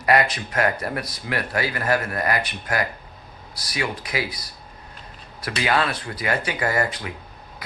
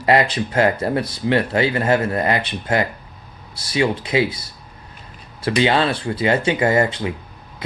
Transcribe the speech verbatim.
action-packed. Emmitt Smith. I even have it in an action-packed sealed case. To be honest with you, I think I actually